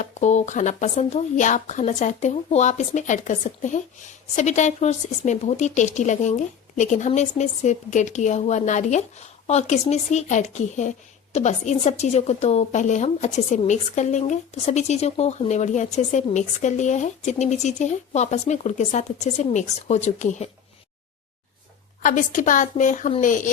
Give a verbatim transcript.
आपको खाना पसंद हो या आप खाना चाहते हो वो आप इसमें ऐड कर सकते हैं। सभी ड्राई फ्रूट्स इसमें बहुत ही टेस्टी लगेंगे, लेकिन हमने इसमें सिर्फ ग्रेट किया हुआ नारियल और किशमिश ही ऐड की है। तो बस इन सब चीज़ों को तो पहले हम अच्छे से मिक्स कर लेंगे। तो सभी चीज़ों को हमने बढ़िया अच्छे से मिक्स कर लिया है। जितनी भी चीज़ें हैं वो आपस में गुड़ के साथ अच्छे से मिक्स हो चुकी हैं। अब इसके बाद में हमने